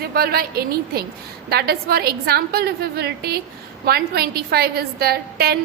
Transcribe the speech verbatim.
by anything. That is, for example, if we will take one twenty-five is there, ten